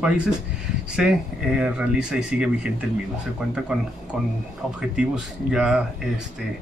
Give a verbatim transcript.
países se eh, realiza y sigue vigente el mismo. Se cuenta con, con objetivos ya este,